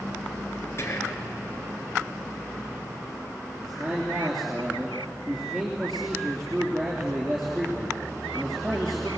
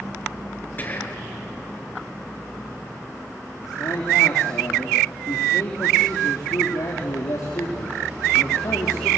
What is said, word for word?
And last, however, the faithful teachers grew gradually less frequent, and the cult was